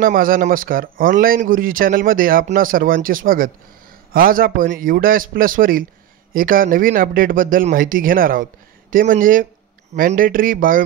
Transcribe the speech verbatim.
माझा नमस्कार. ऑनलाईन गुरुजी चॅनलमध्ये आपणा सर्वांचे स्वागत. आज आपण युडाएस प्लसवरील एका नवीन अपडेटबद्दल माहिती घेणार आहोत. ते म्हणजे मॅन्डेटरी बायो